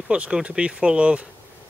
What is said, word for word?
What's going to be full of